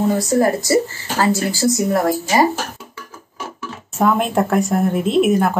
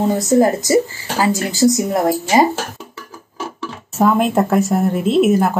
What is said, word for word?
மூணு விசில் அடிச்சு அஞ்சு நிமிஷம் சிம்ல வைங்க. சாமை தக்காளி சாதம் ரெடி. இது நான்